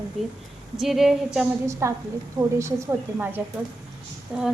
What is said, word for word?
कोथिंबीर, जिरे ह्याच्यामध्येच टाकले, थोडेसेच होते माझ्याकडं. तर